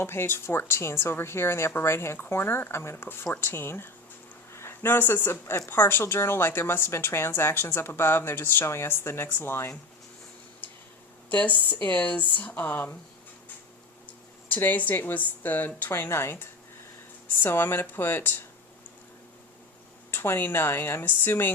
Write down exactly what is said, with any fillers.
page fourteen. So over here in the upper right hand corner, I'm going to put fourteen. Notice it's a, a partial journal, like there must have been transactions up above, and they're just showing us the next line. This is, um, today's date was the twenty-ninth, so I'm going to put twenty-nine. I'm assuming